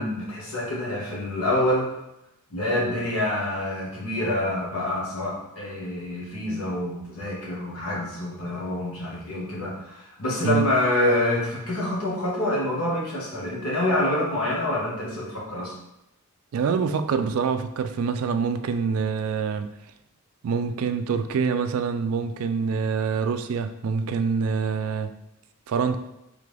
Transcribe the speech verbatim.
بتحسها كده هي في الأول اللي هي الدنيا كبيرة بقى، سواء آه، فيزا وتذاكر وحجز وطيران ومش عارف ايه وكده. بس مم. لما تفككها خطوة بخطوة الموضوع بيمشي أسهل. انت ناوي على بلد معينة ولا انت لسه بتفكر أصلا؟ يعني انا بفكر بصراحة، بفكر في مثلا ممكن آه، ممكن تركيا مثلا، ممكن آه، روسيا، ممكن آه، فرنسا.